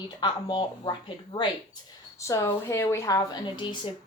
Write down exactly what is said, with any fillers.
at a more rapid rate. So here we have an adhesive